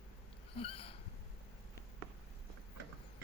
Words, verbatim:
(no speech)